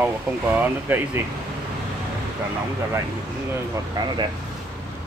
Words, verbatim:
Không có nứt gãy gì, giả nóng giả lạnh cũng còn khá là đẹp.